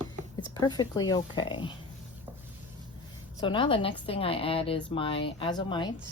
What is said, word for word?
it's perfectly okay. So now the next thing I add is my azomite.